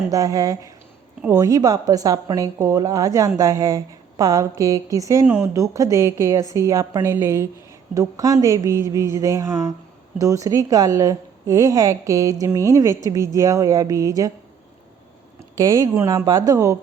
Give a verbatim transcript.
ਜਾਂਦਾ ਹੈ ਉਹੀ ਵਾਪਸ ਆਪਣੇ ਕੋਲ ਆ ਜਾਂਦਾ ਹੈ। ਭਾਵ ਕਿ ਕਿਸੇ ਨੂੰ ਦੁੱਖ ਦੇ ਕੇ ਅਸੀਂ ਆਪਣੇ ਲਈ ਦੁੱਖਾਂ ਦੇ ਬੀਜ ਬੀਜਦੇ ਹਾਂ। ਦੂਸਰੀ ਗੱਲ ਇਹ ਹੈ ਕਿ ਜ਼ਮੀਨ ਵਿੱਚ ਬੀਜਿਆ ਹੋਇਆ ਬੀਜ ਕਈ ਗੁਣਾ ਵੱਧ ਹੋ